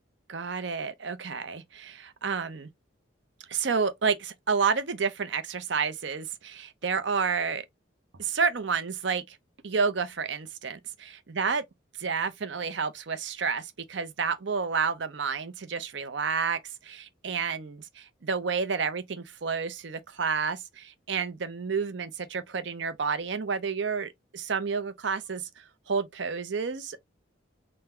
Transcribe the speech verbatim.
Got it. Okay. Um, so like s- a lot of the different exercises, there are certain ones like yoga, for instance, that definitely helps with stress because that will allow the mind to just relax and the way that everything flows through the class and the movements that you're putting your body in, whether you're some yoga classes hold poses